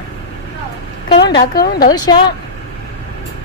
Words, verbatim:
各种打各种都小。